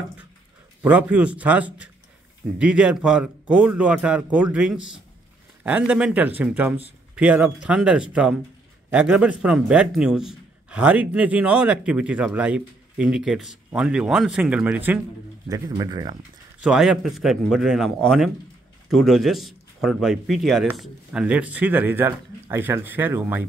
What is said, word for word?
profuse thirst, desire for cold water, cold drinks, and the mental symptoms, fear of thunderstorm, aggravates from bad news, hurriedness in all activities of life, indicates only one single medicine, that is Mederenam. So I have prescribed Mederenam on M, two doses, followed by P T R S, and let's see the result. I shall share you my